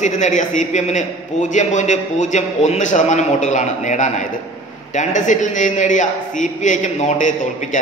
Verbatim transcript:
Seat നേടിയ C P എമ്മിന് പൂജ്യം പോയിന്റ് പൂജ്യം ഒന്ന് ശതമാനം വോട്ടുകളാണ് നേടാനായത്. രണ്ട് സീറ്റിൽ നേടിയ സി പി ഐക്കും നോട്ടയെ തോൽപ്പിക്കാൻ